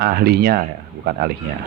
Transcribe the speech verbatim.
ahlinya ya, bukan alihnya.